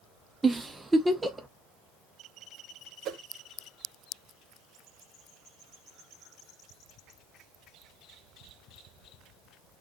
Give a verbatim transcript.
(no speech)